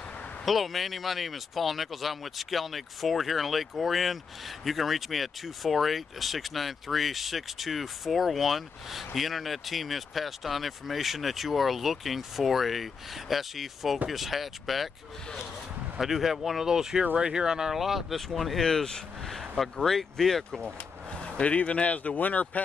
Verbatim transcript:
Hello, Mandy. My name is Paul Nichols. I'm with Skelnick Ford here in Lake Orion. You can reach me at two four eight, six nine three, six two four one. The internet team has passed on information that you are looking for a S E Focus hatchback. I do have one of those here right here on our lot. This one is a great vehicle. It even has the winter pack.